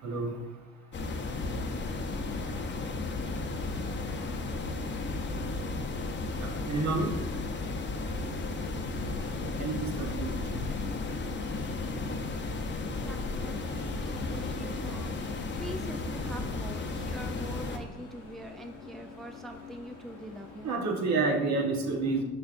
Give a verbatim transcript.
Hello. Can you hear me? Can you please continue? Trees, if you have more, you are more likely to wear and care for something you truly love, you Yeah, know? totally I agree. I disagree.